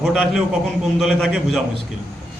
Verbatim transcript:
Vote আসলেও কখন কোন দলে থাকে বোঝা মুশকিল।